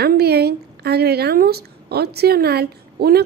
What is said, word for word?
También agregamos opcional una